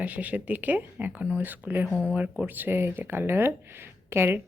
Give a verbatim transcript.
শেষের দিকে এখনও স্কুলের হোমওয়ার্ক করছে। এই যে কালার ক্যারেট